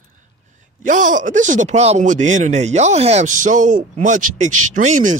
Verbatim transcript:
Y'all, this is the problem with the internet. Y'all have so much extremism.